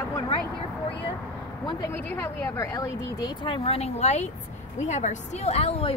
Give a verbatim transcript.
I have one right here for you. One thing we do have, we have our L E D daytime running lights. We have our steel alloy